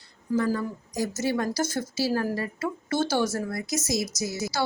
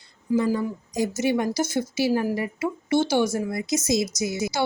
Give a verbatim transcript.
మనం every month fifteen hundred to two thousand వరకు save చేయొచ్చు.